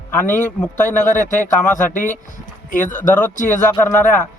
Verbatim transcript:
आणि मुक्ताईनगर येथे कामासाठी ये दररोजची ये जा करणाऱ्या